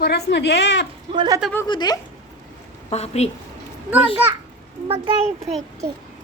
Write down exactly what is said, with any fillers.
परस मध्ये मला तर बघू दे. बापरे बघा बघा इफेक्ट